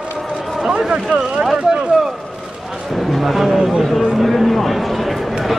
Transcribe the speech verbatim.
아이고, 아이고, 아이고.